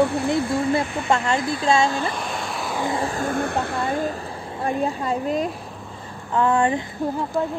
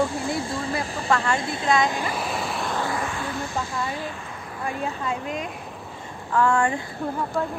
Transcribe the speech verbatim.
नहीं, दूर में आपको पहाड़ दिख रहा है ना, दूर में पहाड़ है और यह हाईवे, और वहाँ पर